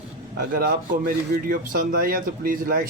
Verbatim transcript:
अगर आपको मेरी वीडियो पसंद आई है तो प्लीज़ लाइक